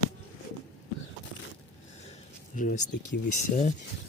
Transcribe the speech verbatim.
Вже ось такі висять.